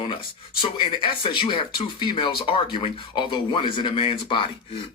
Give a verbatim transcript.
on us. So in essence, you have two females arguing, although one is in a man's body. Mm.